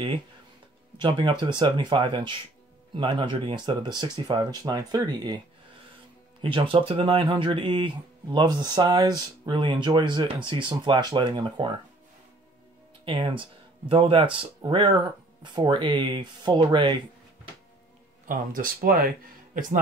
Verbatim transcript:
E, jumping up to the seventy-five inch nine hundred E instead of the sixty-five inch nine thirty E. He jumps up to the nine hundred E, loves the size, really enjoys it, and sees some flash lighting in the corner. And though that's rare for a full array um, display, it's not